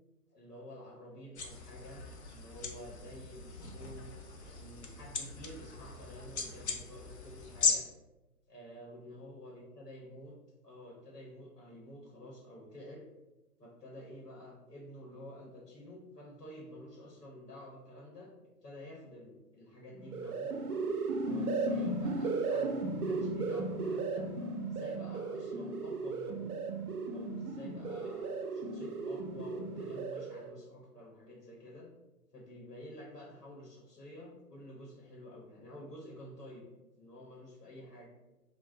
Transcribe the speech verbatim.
اللي هو العرابين او حاجه، اللي هو زي بيكون حد كبير صح ولا انا يعني ما فهمتش حاجه. آه وان هو ابتدى يموت، اه ابتدى يموت هيموت خلاص او تعب. فابتدى ايه بقى ابنه اللي هو الباتشينو كان طيب ملوش اصلا دعوه بالكلام ده، ابتدى ياخد ال- الحاجات دي من ابوه. ان هو ازاي بقى ابوه ما كانش ليه دعوه بالكلام ده، ازاي بقى اصلا اقوى من ابوه، او ازاي بقى شخصيته اقوى والدنيا وماشي على الناس اكتر وحاجات زي كده. فبيبين لك بقى تحول الشخصيه في كل جزء حلو قوي. يعني اول جزء كان طيب ان هو ملوش في اي حاجه،